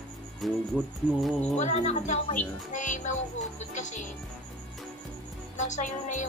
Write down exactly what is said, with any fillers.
Hugot mo. Wala na kasi ako may, may mahuhugot kasi nasa iyo na yung